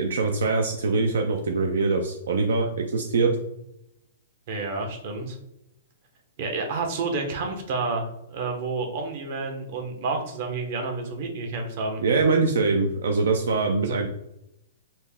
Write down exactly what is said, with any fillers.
In Joker zwei hast du theoretisch halt noch den Reveal, dass Oliver existiert. Ja, stimmt. Ja, ja, ach so, der Kampf da, äh, wo Omni-Man und Mark zusammen gegen die anderen Metroiden gekämpft haben. Ja, ja, meine ich ja eben. Also das war mit ein